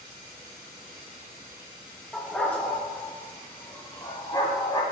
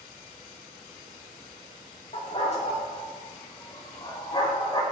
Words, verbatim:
(no speech)